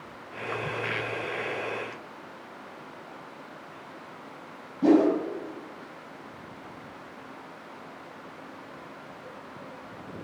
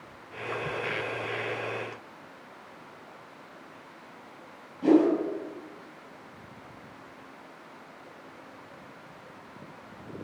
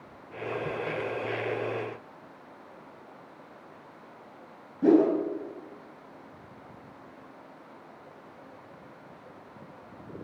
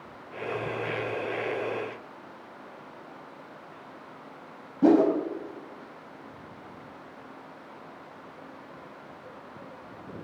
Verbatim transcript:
(no speech)